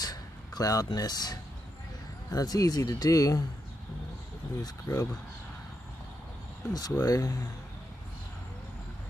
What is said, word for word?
cloudiness. And it's easy to do. You scrub this way.